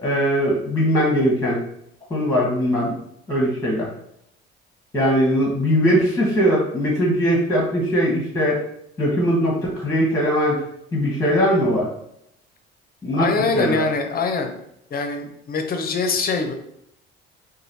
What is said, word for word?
Ee, bilmen gereken konu var bilmem öyle şeyler. Yani bir web sitesi Meteor.js'de yaptığı şey işte document.create element gibi şeyler mi var? Nasıl Aynen aynen şeyler? yani aynen. Yani Matter.js şey